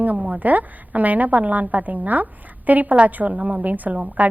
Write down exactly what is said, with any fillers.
போது நம்ம என்ன பண்ணலாம்னு பார்த்தீங்கன்னா திரிபலா சூர்ணம் அப்படின்னு சொல்லுவோம்.